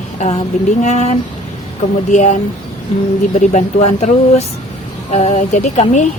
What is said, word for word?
uh, bimbingan, kemudian um, diberi bantuan terus. Uh, jadi kami